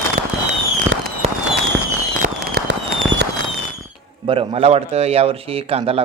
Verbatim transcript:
बरं, मला वाटतं यावर्षी कांदा